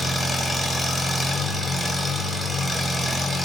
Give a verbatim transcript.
(no speech)